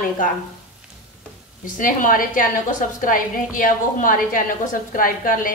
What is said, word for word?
का। जिसने हमारे चैनल को सब्सक्राइब नहीं किया वो हमारे चैनल को सब्सक्राइब कर लें।